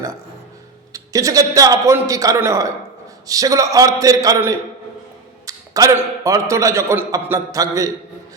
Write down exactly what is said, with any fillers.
না। কিছু ক্ষেত্রে আপন কি কারণে হয়, সেগুলো অর্থের কারণে। কারণ অর্থটা যখন আপনার থাকবে